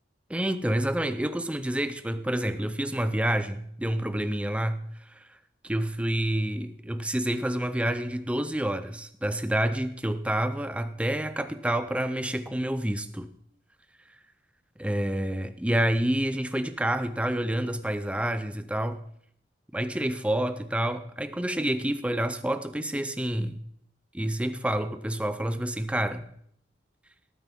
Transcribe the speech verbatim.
É, então, exatamente. Eu costumo dizer que, tipo, por exemplo, eu fiz uma viagem, deu um probleminha lá, que eu fui. Eu precisei fazer uma viagem de doze horas, da cidade que eu tava até a capital para mexer com o meu visto. É, e aí a gente foi de carro e tal, e olhando as paisagens e tal. Aí tirei foto e tal. Aí quando eu cheguei aqui, fui olhar as fotos, eu pensei assim, e sempre falo pro pessoal, falo tipo assim, cara.